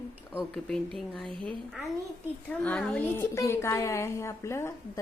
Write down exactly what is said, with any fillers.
Okay painting आहे आणि तिथं माऊलीची पेंटिंग. हे काय आहे आपलं